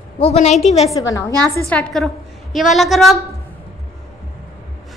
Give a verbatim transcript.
वो बनाई थी वैसे बनाओ, यहाँ से स्टार्ट करो, ये वाला करो अब।